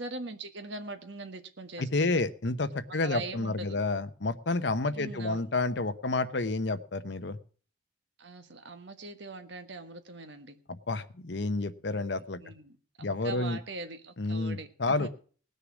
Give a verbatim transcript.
సరే మేము చికెన్ గాని, మటన్ గాని తెచ్చుకొని అయితే చేసుకుంటాం. ఇంత చక్కగా మాకలా చెప్తున్నారు ఏముండదు. గదా! మొత్తానికి అమ్మ చేతి హ్మ్. అవును. వంట అంటే ఒక్క మాటలో ఏం జెప్తారు మీరు? అసలు అమ్మ చేతి వంట అంటే అమృతమేనండి. అబ్బా! ఏం జెప్పారండి అసలక. హ్మ్. ఒక్క ఎవరు మాటే అది. ఒక్క హ్మ్. వర్డే. చాలు.